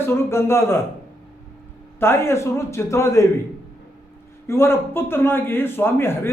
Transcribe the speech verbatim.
ಹೆಸರು ಗಂಗಾಧರ್, ತಾಯಿ ಹೆಸರು ಚಿತ್ರಾದೇವಿ. ಇವರ ಪುತ್ರನಾಗಿ ಸ್ವಾಮಿ ಹರಿ